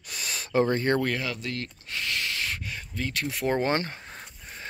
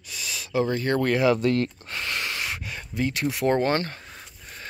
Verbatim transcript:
Over here we have the V two forty-one